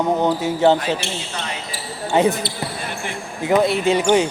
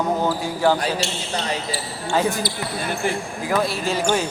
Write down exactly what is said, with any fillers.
Mong konting jump shot. Idol. Ikaw idol ko eh.